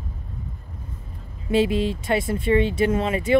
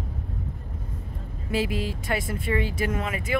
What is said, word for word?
maybe Tyson Fury didn't want to deal